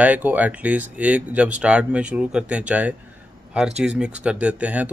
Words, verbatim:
चाय को एटलीस्ट एक जब स्टार्ट में शुरू करते हैं चाय हर चीज़ मिक्स कर देते हैं तो